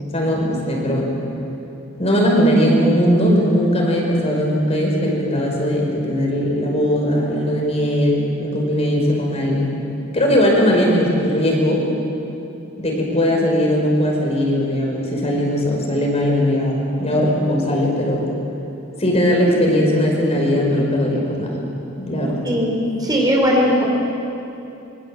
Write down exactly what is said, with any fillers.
O sea, no, no sé, pero no me imaginaría en un mundo, no- nunca me había pasado, nunca había experimentado eso de, de tener el- la boda, la luna de miel, la convivencia con alguien. Creo que igual tomaría mi, mi riesgo de que pueda salir o no pueda salir y bueno, ya si sale, no, sa- sale mal, bueno, ya, ya hago los responsables, pero sí tener la experiencia una vez en la vida no lo perdería por nada, la verdad. Sí, sí, yo igual elijo.